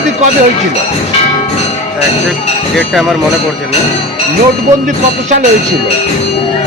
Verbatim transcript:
কবে হয়েছিল? ডেটটা আমার মনে পড়ছে না। নোটবন্দি কত সালে হয়েছিল?